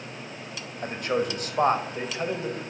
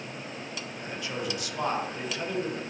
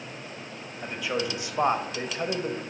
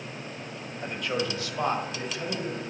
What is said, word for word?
at the chosen spot. They cut into the